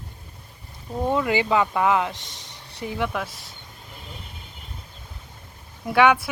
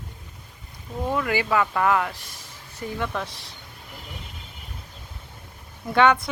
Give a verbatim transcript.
ও রে বাতাস, সেই বাতাস গাছ